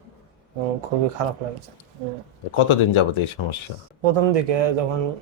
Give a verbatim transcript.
খুবই খারাপ লাগছে। কতদিন যাবত এই সমস্যা? প্রথম দিকে যখন